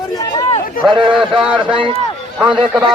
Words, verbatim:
बड़े सार साईं